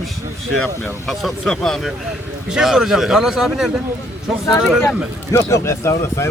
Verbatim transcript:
Şey yapmayalım. Hasat zamanı. Bir şey soracağım. Şey Carlos abi nerede? Çok zarar verdin mi? Yok yok. Estağfurullah.